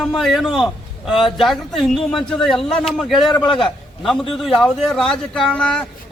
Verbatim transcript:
ನಮ್ಮ ಏನು ಜಾಗೃತ ಹಿಂದೂ ಮಂಚದ ಎಲ್ಲ ನಮ್ಮ ಗೆಳೆಯರ ಬಳಗ, ನಮ್ದು ಇದು ಯಾವುದೇ ರಾಜಕಾರಣ